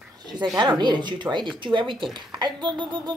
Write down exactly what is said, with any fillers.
She's like, I don't need a chew toy. I just chew everything.